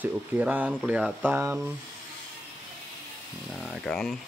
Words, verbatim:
Si ukiran kelihatan. Nah kan.